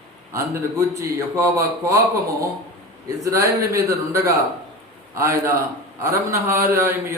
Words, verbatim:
అందును గూర్చి యెహోవా కోపము ఇజ్రాయేలు మీద నుండగా ఆయన అరమ్నహారాయిము